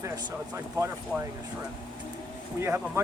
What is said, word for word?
fish, so it's like butterflying a shrimp. We have a much